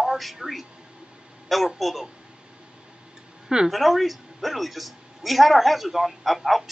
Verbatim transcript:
our street and were pulled over. Hmm. For no reason. Literally, just, we had our hazards on out